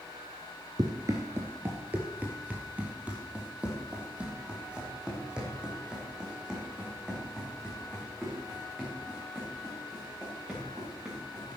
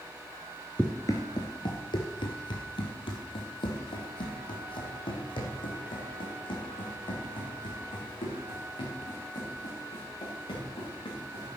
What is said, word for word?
(no speech)